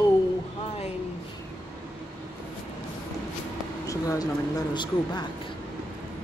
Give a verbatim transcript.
Oh, hi. So guys, I'm in the middle of school back.